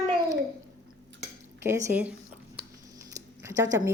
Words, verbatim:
¿Qué decir? เขาเจ้าจะมี